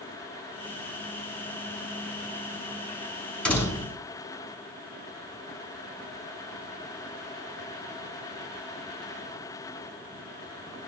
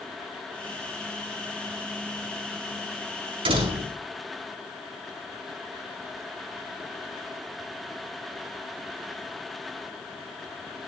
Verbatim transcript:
(no speech)